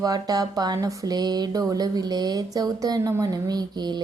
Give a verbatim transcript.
वाटा पान फुले डोलविले, चौथ्यान मन मी केले.